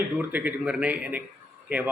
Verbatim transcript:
દૂર તે કે ડુંગર નહીં એને કહેવા